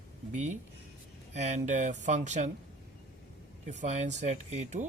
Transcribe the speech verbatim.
B, and uh, function define set A to